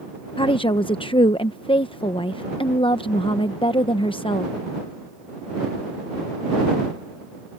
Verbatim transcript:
Khadija was a true and faithful wife and loved Muhammad better than herself.